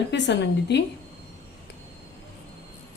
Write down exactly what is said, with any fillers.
కలిపేసానండి ఇది.